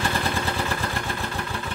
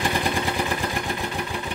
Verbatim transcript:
(no speech)